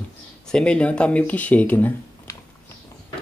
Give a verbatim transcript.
Semelhante a milkshake, né?